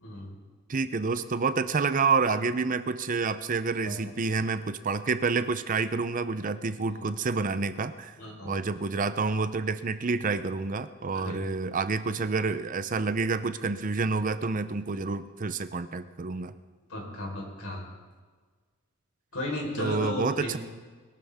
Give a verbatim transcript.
ठीक है दोस्त, तो बहुत अच्छा लगा। और आगे भी मैं कुछ आपसे अगर रेसिपी है, मैं कुछ पढ़ के पहले कुछ ट्राई करूंगा गुजराती फूड खुद से बनाने का। और जब गुजरात आऊंगा तो डेफिनेटली ट्राई करूंगा। और आगे कुछ अगर ऐसा लगेगा, कुछ कंफ्यूजन होगा, तो मैं तुमको जरूर फिर से कांटेक्ट करूंगा। पक्का पक्का। कोई नहीं, चलो। तो बहुत अच्छा।